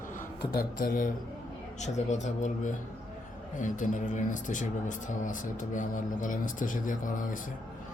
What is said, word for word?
তো ডাক্তারের সাথে কথা বলবে, জেনারেল অ্যানেস্থেসিয়ার ব্যবস্থাও আছে, তবে আমার লোকাল অ্যানেস্থেসিয়া দিয়ে করা হয়েছে।